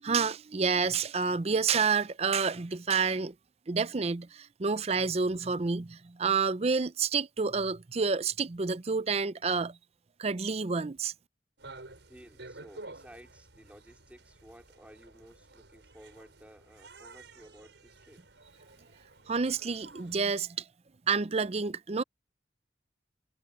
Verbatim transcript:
Huh, yes, uh, B S R uh, defined definite no fly zone for me. Uh, we'll stick to a cu- stick to the cute and uh, cuddly ones. Okay, so besides the logistics, what are you most looking forward the uh, forward to about this trip? Honestly, just unplugging, no